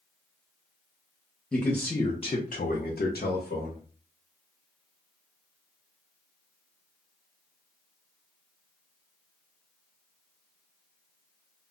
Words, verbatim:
He can see her tiptoeing at their telephone.